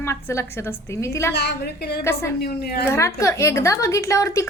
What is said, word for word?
मागचं लक्षात असते. मी तिला घरात एकदा बघितल्यावरती